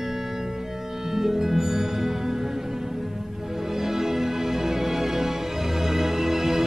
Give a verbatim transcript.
(no speech)